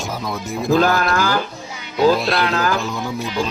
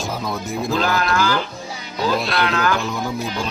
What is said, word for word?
నవ దేవి నవరాత్రుల్లో పాల్గొన్న మీ